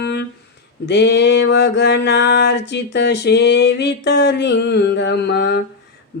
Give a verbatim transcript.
देवगणार्चित सेवितलिङ्गम्